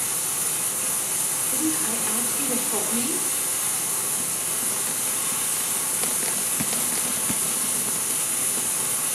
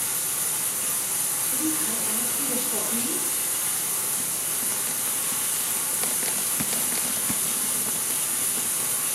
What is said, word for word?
Didn't I ask you to help me?